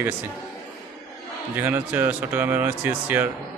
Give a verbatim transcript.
ঠিক আছে যেখানে হচ্ছে চট্টগ্রামের অনেক চেয়ার